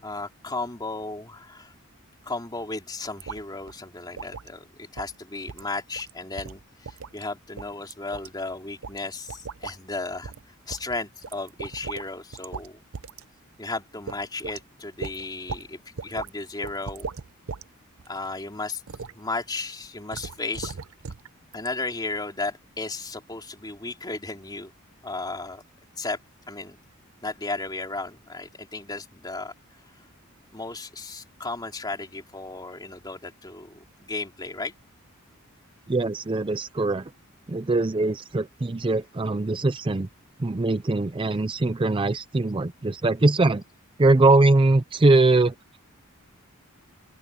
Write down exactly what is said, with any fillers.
uh, combo combo with some hero, something like that. Uh, it has to be match, and then you have to know as well the weakness and the strength of each hero. So you have to match it to the, if you have the zero, uh, you must match you must face another hero that is supposed to be weaker than you, uh, except, I mean, not the other way around, right? I think that's the most s- common strategy for, you know, Dota two gameplay, right? Yes, that is correct. It is a strategic um, decision making and synchronized teamwork. Just like you said, you're going to